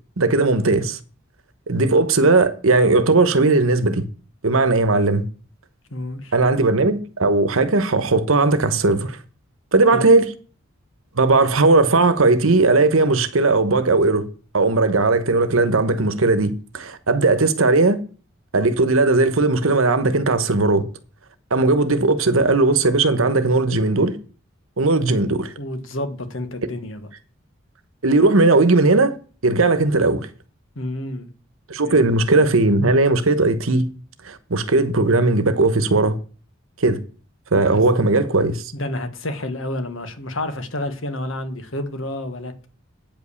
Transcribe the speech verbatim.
ده كده ممتاز. الديف اوبس ده يعني يعتبر شبيه للنسبه دي. بمعنى ايه يا معلم؟ قول. انا عندي برنامج او حاجه هحطها عندك على السيرفر، فتبعتها لي. فبعرف احاول ارفعها كاي تي، الاقي فيها مشكله او باج او ايرور، اقوم مرجعها لك تاني، يقول لك لا انت عندك المشكله دي. ابدا اتست عليها، اديك تقول لي لا ده زي الفل، المشكله ما عندك انت على السيرفرات. قاموا جابوا الديف اوبس ده، قال له بص يا باشا، انت عندك نولج من دول ونولج من دول. وتظبط انت الدنيا بقى. اللي يروح من هنا ويجي من هنا يرجع لك انت الاول. امم. تشوف المشكله فين، هل هي مشكله اي تي، مشكله بروجرامنج باك اوفيس ورا كده. فهو بس كمجال كويس. ده انا هتسحل قوي، انا مش مش عارف اشتغل فيه انا، ولا عندي خبرة ولا.